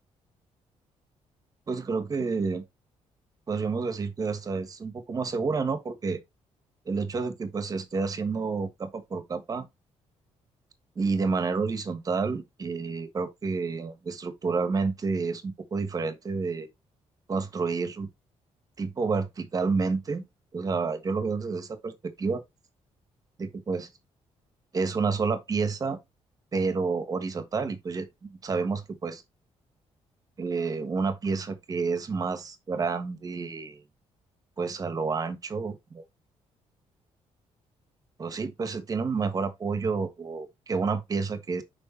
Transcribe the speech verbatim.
Pues creo que podríamos decir que hasta es un poco más segura, ¿no? Porque el hecho de que pues se esté haciendo capa por capa y de manera horizontal, eh, creo que estructuralmente es un poco diferente de construir tipo verticalmente. O sea, yo lo veo desde esa perspectiva de que pues es una sola pieza, pero horizontal, y pues ya sabemos que pues eh, una pieza que es más grande, pues a lo ancho, pues sí, pues se tiene un mejor apoyo o que una pieza que